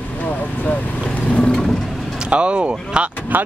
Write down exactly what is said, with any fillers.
Oh, how, how